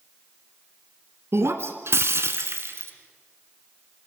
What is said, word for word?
Whoops.